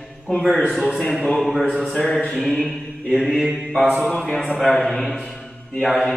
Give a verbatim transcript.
conversou, sentou, conversou certinho, ele passou confiança pra gente e a gente